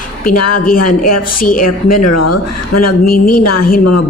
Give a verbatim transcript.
pinaagihan F C F Mineral nga nagmimina hin mga